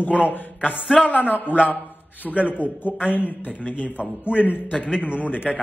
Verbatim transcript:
kono ka sira lana ula Choguel ko ko ayi ni technique in famu ku ye ni technique nunu de kɛ